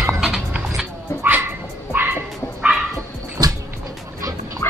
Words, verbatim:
(no speech)